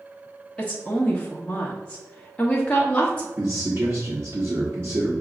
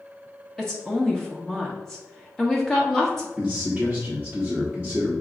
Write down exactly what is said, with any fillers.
It's only four miles, and we've got lots. His suggestions deserve consideration.